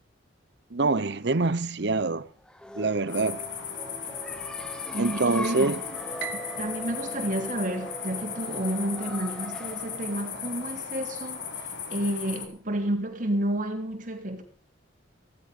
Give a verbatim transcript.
No, es demasiado, la verdad. Y Entonces, también me gustaría saber, ya que tú obviamente manejas todo ese tema, ¿cómo es eso? Eh, por ejemplo, que no hay mucho efectivo